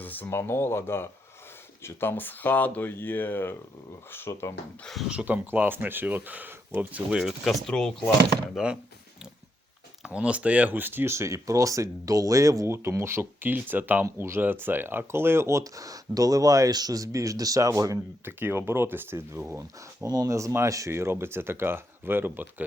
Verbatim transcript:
з Манола, да. Чи там з Хадо є, що там, що там класне, чи от хлопці лиють, кастрол класний, да? Воно стає густіше і просить доливу, тому що кільця там уже це. А коли от доливаєш щось більш дешево, він такий оборотистий двигун, воно не змащує і робиться така вироботка.